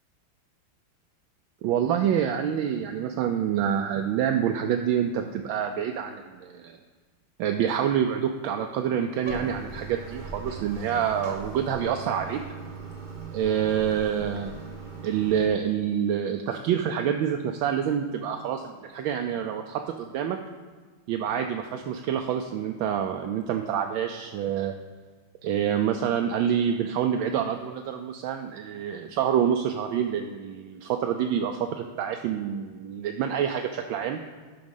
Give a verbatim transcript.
والله قال لي يعني مثلا اللعب والحاجات دي انت بتبقى بعيد عن ال... بيحاولوا يبعدوك على قدر الامكان يعني عن الحاجات دي خالص، لان هي وجودها بيأثر عليك. آه، ال- ال- التفكير في الحاجات دي ذات نفسها لازم تبقى خلاص الحاجه، يعني لو اتحطت قدامك يبقى عادي، ما فيهاش مشكله خالص ان انت ان انت ما تلعبهاش. آه، آه، مثلا قال لي بنحاول نبعده على قد ما نقدر، مثلا آه، شهر ونص شهرين، لان الفتره دي بيبقى فتره تعافي من من ادمان اي حاجه بشكل عام.